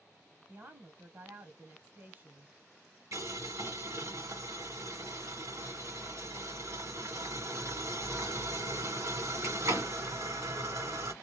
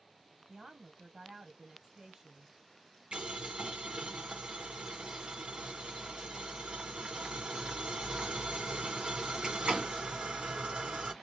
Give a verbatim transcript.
The onlooker got out at the next station.